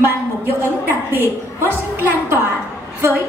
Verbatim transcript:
mang một dấu ấn đặc biệt, có sức lan tỏa với